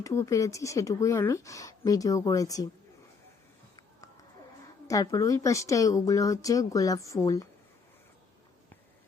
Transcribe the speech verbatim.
যেটুকু পেরেছি সেটুকুই আমি ভিডিও করেছি। তারপর ওই পাশটায় ওগুলো হচ্ছে গোলাপ ফুল।